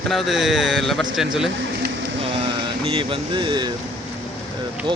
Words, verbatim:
எத்தனாவது lovers ten சொல்லு. நீ வந்து போ